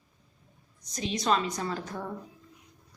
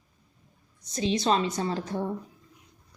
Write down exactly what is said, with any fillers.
Shri Swami Samarth.